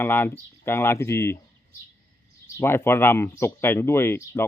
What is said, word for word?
กลางลานกลางลานพิธีไหว้ฟ้อนรำตกแต่งด้วยดอก